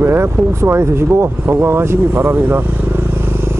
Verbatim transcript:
네, 콩국수 많이 드시고 건강하시기 바랍니다.